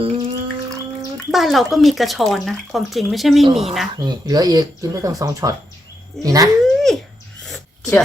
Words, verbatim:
บ้านเราก็มีกระชอนนะความจริงไม่ใช่ไม่มีนะนี่เหลืออีกกินได้ตั้งสองช็อตนี่นะ